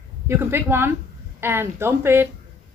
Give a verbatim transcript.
You can pick one and dump it